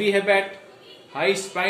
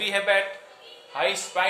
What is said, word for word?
We have at high spine